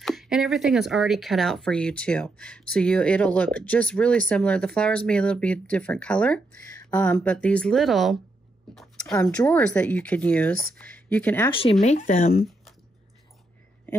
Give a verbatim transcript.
And everything is already cut out for you too. So you it'll look just really similar. The flowers may a little bit different color, um, but these little um, drawers that you could use, you can actually make them